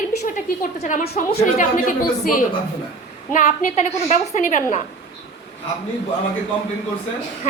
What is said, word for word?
এই বিষয়টা কি করতে চান? আমার সমস্যা যেটা আপনাকে বলছি না, আপনি তাহলে কোনো ব্যবস্থা নেবেন না। আপনি আমাকে কমপ্লেইন করছেন।